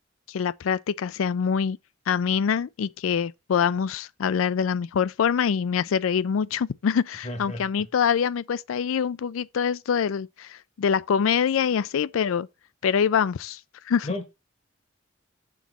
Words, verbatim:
que la plática sea muy amena y que podamos hablar de la mejor forma y me hace reír mucho, aunque a mí todavía me cuesta ahí un poquito esto del, de la comedia y así, pero, pero ahí vamos. No,